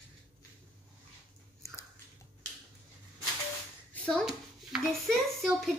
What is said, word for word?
So this is your picture.